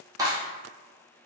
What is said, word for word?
(no speech)